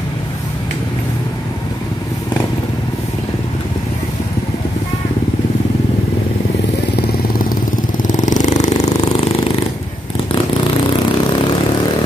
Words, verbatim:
(no speech)